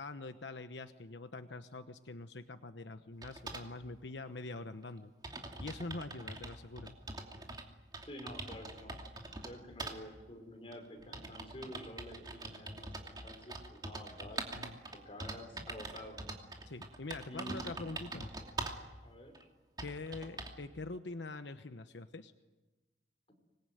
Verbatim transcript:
y tal, hay días que llego tan cansado que es que no soy capaz de ir al gimnasio, además me pilla media hora andando. Y eso no ayuda, te lo aseguro. Sí, no, claro que no. Creo que no ayuda. Tus uñas de cansancio, tu doble de cansancio, no, acabas agotado. Sí, y mira, te puedo hacer otra preguntita. A ver. ¿Qué, qué rutina en el gimnasio haces?